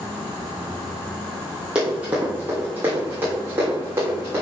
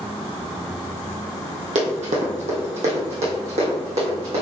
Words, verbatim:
(no speech)